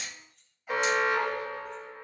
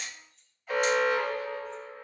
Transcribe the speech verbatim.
(no speech)